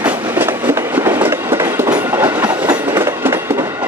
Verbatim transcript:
(no speech)